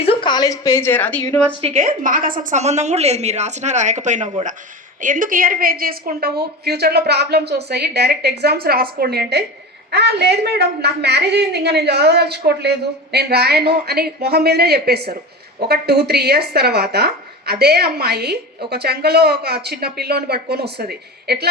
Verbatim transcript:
Fee కాలేజ్కి pay చేయరు, అది యూనివర్సిటీకే, మాకు అసలు సంబంధం కూడా లేదు మీరు రాసినా రాయకపోయినా కూడా. ఎందుకు ఇయర్ పే చేసుకుంటావు, ఫ్యూచర్లో ప్రాబ్లమ్స్ వస్తాయి, డైరెక్ట్ ఎగ్జామ్స్ రాసుకోండి అంటే లేదు మేడం నాకు మ్యారేజ్ అయింది ఇంకా నేను చదవదలుచుకోవట్లేదు నేను రాయను అని మొహం మీదనే చెప్పేస్తారు. ఒక టూ త్రీ ఇయర్స్ తర్వాత అదే అమ్మాయి ఒక చంకలో ఒక చిన్న పిల్లోని పట్టుకొని వస్తుంది. ఎట్లా